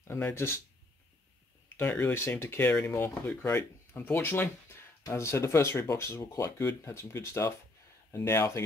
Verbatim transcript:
and they just don't really seem to care anymore, Loot Crate, unfortunately. As I said, the first three boxes were quite good, had some good stuff, and now I think